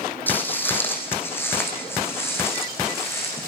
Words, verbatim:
(no speech)